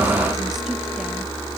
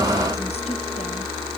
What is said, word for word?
(no speech)